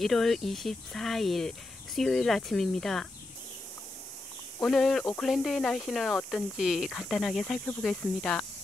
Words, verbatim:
일월 이십사일 수요일 아침입니다. 오늘 오클랜드의 날씨는 어떤지 간단하게 살펴보겠습니다.